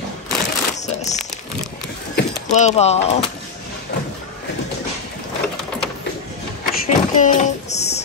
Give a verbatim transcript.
What's this? Glow ball. Trinkets.